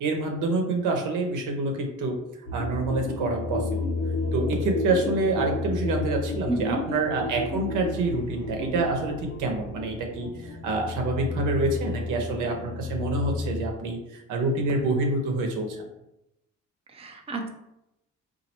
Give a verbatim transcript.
এর মাধ্যমেও কিন্তু আসলে এই বিষয়গুলোকে একটু আ নরমালাইজড করা পসিবল। তো এক্ষেত্রে আসলে আরেকটা বিষয় জানতে চাচ্ছিলাম হু, যে হু। আপনার আ এখনকার যে রুটিনটা এটা আসলে ঠিক কেমন? মানে এটা কি আ স্বাভাবিকভাবে রয়েছে? নাকি আসলে আপনার কাছে মনে হচ্ছে যে আপনি আ রুটিনের বহির্ভূত হয়ে চলছেন? আচ